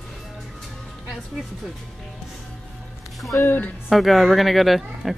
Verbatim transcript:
Let's get some food. Come on, food. Birds. Oh god, we're gonna go to. Okay.